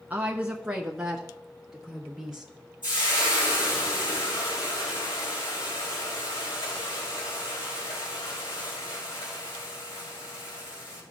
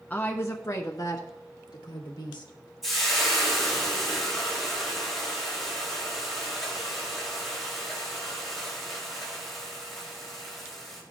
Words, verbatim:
I was afraid of that. The kind of beast.